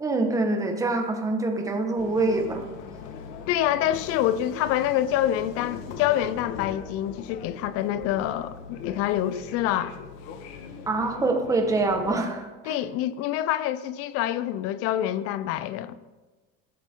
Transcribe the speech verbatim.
嗯，对对对，这样好像就比较入味吧。对呀，但是我觉得他把那个胶原蛋胶原蛋白已经就是给他的那个给他流失了。啊，会会这样吗？对你，你没有发现吃鸡爪有很多胶原蛋白的？